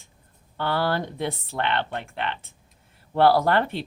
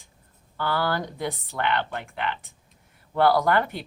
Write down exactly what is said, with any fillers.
on this slab like that. Well, a lot of people